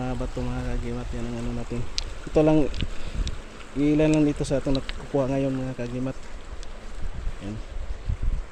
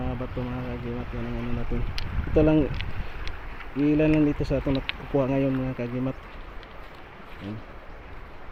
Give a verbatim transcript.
mga bato mga kagimat. Yan ang ano natin. Ito lang, ilan lang dito sa itong nakukuha ngayon mga kagimat. Yan.